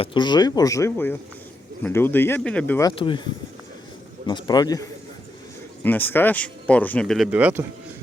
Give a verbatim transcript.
Тут живо, живо. Люди є біля бювету. Насправді не скажеш порожньо біля бювету.